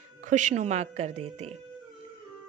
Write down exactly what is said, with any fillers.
खुशनुमा कर देते।